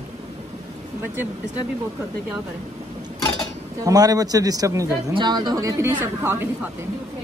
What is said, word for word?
बच्चे डिस्टर्ब भी बहुत करते, क्या करें। हमारे बच्चे डिस्टर्ब नहीं करते ना। चावल तो हो गए, फिर सब खा के दिखाते हैं।